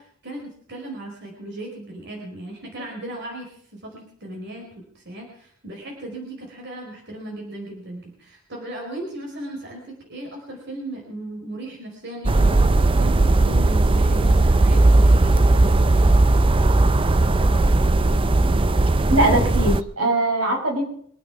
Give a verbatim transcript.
كانت بتتكلم على سيكولوجيه البني ادم. يعني احنا كان عندنا وعي في فتره الثمانينات والتسعينات بالحته دي، ودي كانت حاجه انا بحترمها جدا جدا جدا. طب لو انت مثلا سالتك ايه اكتر فيلم مريح نفسيا لا ده كتير. آه عارفه دي